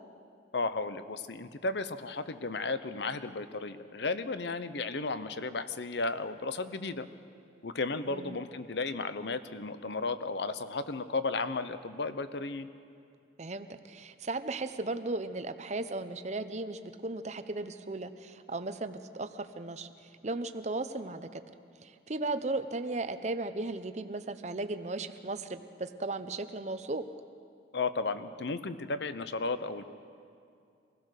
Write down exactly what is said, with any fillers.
آه هاقول لِك بُصّي، أنتِ تابعي صفحات الجامعات والمعاهد البيطرية، غالبًا يعني بيعلنوا عن مشاريع بحثية أو دراسات جديدة، وكمان برضه ممكن تلاقي معلومات في المؤتمرات أو على صفحات النقابة العامة للأطباء البيطريين. فهمتك. ساعات باحس برضه إن الأبحاث أو المشاريع دي مش بتكون متاحة كده بسهولة أو مثلًا بتتأخر في النشر لو مش متواصل مع دكاترة. في بقى طرق تانية أتابع بيها الجديد مثلًا في علاج المواشي في مصر بس طبعًا بشكل موثوق؟ آه طبعًا، أنتِ ممكن تتابعي النشرات أو